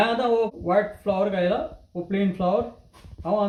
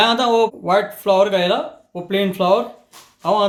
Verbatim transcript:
आता वो white flower का है वो प्लेन फ्लावर